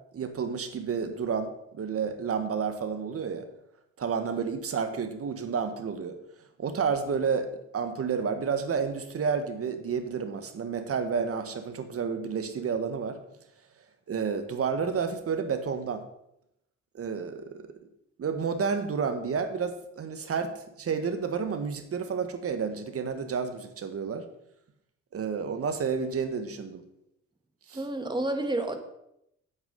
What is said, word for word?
yapılmış gibi duran böyle lambalar falan oluyor ya. Tavandan böyle ip sarkıyor gibi ucunda ampul oluyor. O tarz böyle ampulleri var. Birazcık da endüstriyel gibi diyebilirim aslında. Metal ve yani ahşabın çok güzel bir birleştiği bir alanı var. Ee, duvarları da hafif böyle betondan. Ee, böyle modern duran bir yer. Biraz hani sert şeyleri de var ama müzikleri falan çok eğlenceli. Genelde caz müzik çalıyorlar. Ee, ondan sevebileceğini de düşündüm. Hı, olabilir. O,